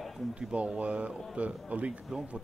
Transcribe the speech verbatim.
Komt die bal uh, op de linkerkant.